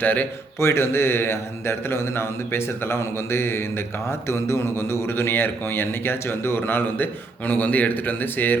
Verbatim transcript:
போயிட்டாரு. போயிட்டு வந்து அந்த இடத்துல வந்து நான் வந்து பேசுகிறதெல்லாம் உனக்கு வந்து இந்த காற்று வந்து உனக்கு வந்து உறுதுணையாக இருக்கும். என்றைக்காச்சும் வந்து ஒரு நாள் வந்து உனக்கு வந்து எடுத்துகிட்டு வந்து சேர்